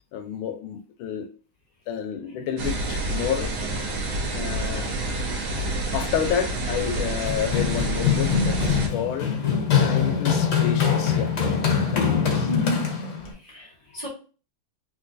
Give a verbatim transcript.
um, mo- a little bit more. Uh, After that, I uh, read one more book that is called Time is Precious. Yeah. So